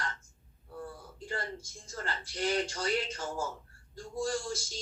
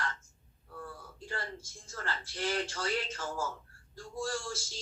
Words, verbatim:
어, 이런 진솔함, 제 저의 경험, 누구시